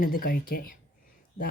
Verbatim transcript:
ഇത് കഴിക്കാൻ ഇതാ